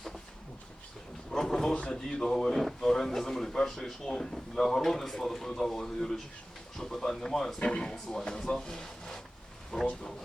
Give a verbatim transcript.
Про продовження дії договорів на оренди землі. Перше йшло для городництва, доповідав Олег Юрійович. Якщо питань немає, ставлю на голосування. За, проти.